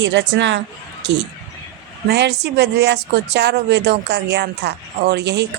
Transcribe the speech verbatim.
की रचना की। महर्षि वेदव्यास को चारों वेदों का ज्ञान था और यही